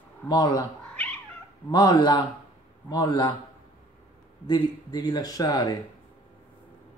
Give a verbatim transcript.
Molla, molla, molla. Devi, devi lasciare.